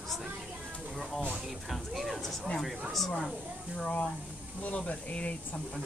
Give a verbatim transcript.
It's like we were all eight pounds, eight ounces, all yeah, three of us. We were. We were all a little bit eight, eight something.